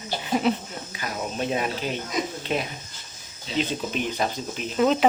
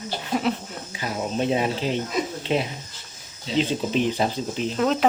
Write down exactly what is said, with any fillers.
ข่าวไม่นานแค่แค่ยี่สิบกว่าปีสามสิบกว่าปี